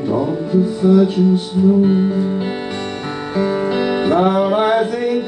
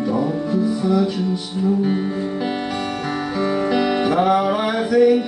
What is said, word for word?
Of the virgin snow. Now I think